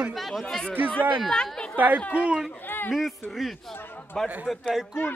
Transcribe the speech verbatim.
Skizani, tycoon means rich, but the tycoon